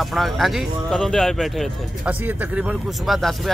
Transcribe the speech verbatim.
अपना हाँ जी कदों दे आए बैठे इत्थे? असीं तकरीबन कुछ सुबह दस बजे